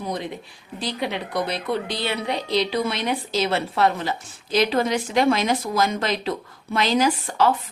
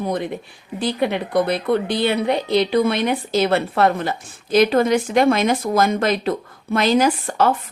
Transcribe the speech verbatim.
ಮೂರಿದೆ. D ಕಡೆ ಇಟ್ಕೋಬೇಕು. D ಅಂದರೆ A to minus A one formula. A to ಅಂದರೆ ಎಷ್ಟಿದೆ? Minus one by two minus of